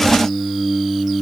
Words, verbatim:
(no speech)